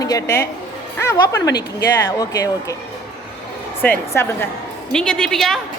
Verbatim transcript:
கேட்டேன். ஆ ஓப்பன் பண்ணிக்கிங்க. Okay okay சரி சாப்பிடுங்க. நீங்கள் தீபிகா?